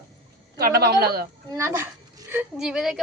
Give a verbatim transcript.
কাটা বাম লাগা না জিভে থেকে